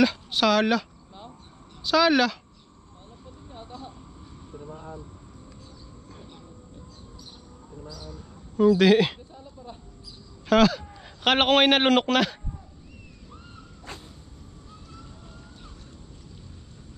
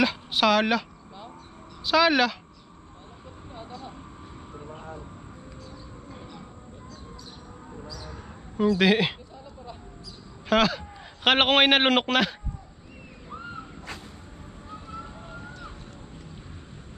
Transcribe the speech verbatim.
Lah, salah. Salah. Hindi. Ha? Akala ko ngayon nalunok na.